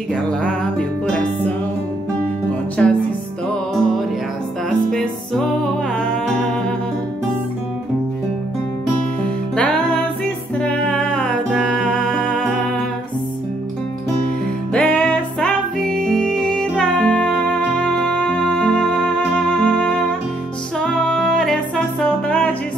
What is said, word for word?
Diga lá, meu coração, conte as histórias das pessoas, das estradas dessa vida. Chore essa saudade.